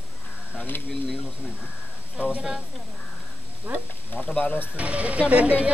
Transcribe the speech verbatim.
తాగనీకి నీళ్ళు వస్తున్నాయి వాటర్ బాగా వస్తుంది